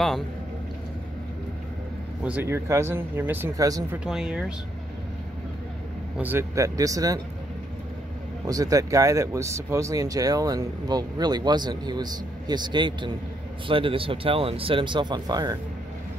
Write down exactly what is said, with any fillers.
Tom, was it your cousin, your missing cousin for twenty years? Was it that dissident? Was it that guy that was supposedly in jail and, well, really wasn't. He was, he escaped and fled to this hotel and set himself on fire.